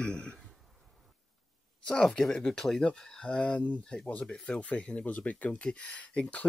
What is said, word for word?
So I've given it a good clean up, and it was a bit filthy and it was a bit gunky, including